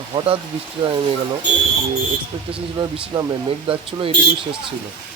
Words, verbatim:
হঠাৎ বৃষ্টিটা নেমে গেল, যে এক্সপেকটেশন ছিল বৃষ্টি নামবে, মেঘ ডাকছিল, এটুকুই শেষ ছিল।